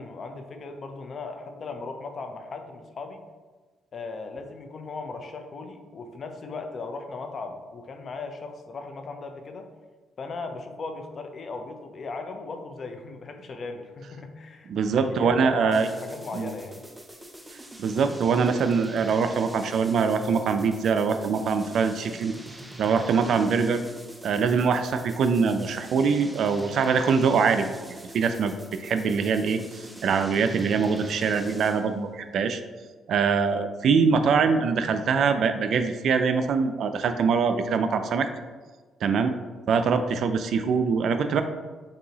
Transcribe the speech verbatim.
عندي الفكره دي برضو، ان انا حتى لما اروح مطعم مع حد من اصحابي آه لازم يكون هو مرشحه لي، وفي نفس الوقت لو رحنا مطعم وكان معايا شخص راح المطعم ده قبل كده، فانا بشوف هو بيختار ايه او بيطلب ايه عجبه واطلب زيه. ما بحبش اغامر. بالظبط. وانا يعني آه، في حاجات معينه يعني. بالظبط. وانا مثلا لو رحت مطعم شاورما، لو رحت مطعم بيتزا، لو رحت مطعم فرايد تشيكن، لو رحت مطعم برجر، آه لازم واحد صاحبي يكون مرشحولي، آه وصاحبي ده يكون ذوقه عالي. يعني في ناس ما بتحب اللي هي الايه العربيات اللي هي موجوده في الشارع دي، لا انا برضه ما بحبهاش. آه في مطاعم انا دخلتها ب- بجازف فيها، زي مثلا آه، دخلت مره قبل كده مطعم سمك، تمام، فطلبت شوربه سي فود، وانا كنت